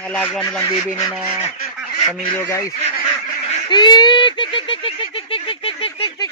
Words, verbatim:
Alaga nilang bibi ni na Camilo guys.